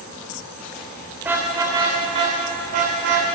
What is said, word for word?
(no speech)